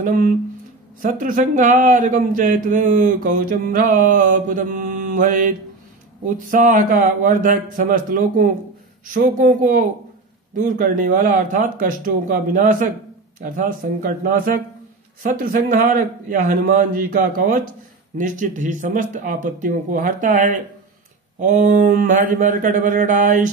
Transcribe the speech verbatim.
शत्रुसंहारकं चेत कवचम ह्रापुदं भवेत्। उत्साह का वर्धक, समस्त लोगों शोकों को दूर करने वाला अर्थात कष्टों का विनाशक अर्थात संकटनाशक, शत्रु संहारक या हनुमान जी का कवच निश्चित ही समस्त आपत्तियों को हरता है। ओम हरिमर्कट वरकटाय